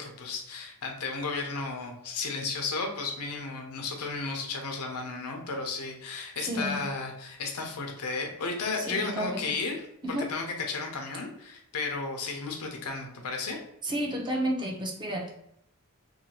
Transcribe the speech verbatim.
pues ante un gobierno silencioso, pues mínimo nosotros mismos echarnos la mano, ¿no? Pero sí, Sí, está, está fuerte, ¿eh? Ahorita yo ya sí, me tengo que obvio. ir porque Ujú. tengo que cachar un camión, pero seguimos platicando, ¿te parece? Sí, totalmente, y pues cuídate.